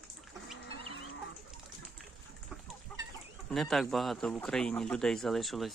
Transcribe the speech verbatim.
Не так багато в Україні людей залишилось